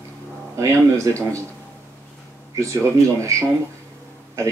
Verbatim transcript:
Rien ne me faisait envie. Je suis revenu dans ma chambre